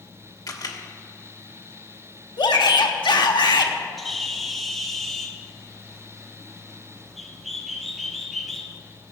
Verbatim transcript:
What are you doing? Shh.